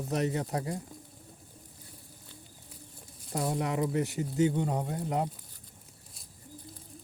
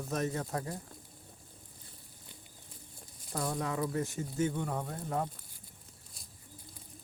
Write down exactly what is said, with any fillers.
জায়গা থাকে তাহলে আরো বেশি দ্বিগুণ হবে লাভ।